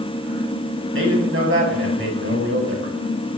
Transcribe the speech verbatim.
They didn't know that, and it made no real difference.